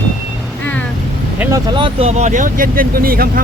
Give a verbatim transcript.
เห็นเราชะลอตัวบ่เดี๋ยวเย็นๆกว่านี้ค่ำ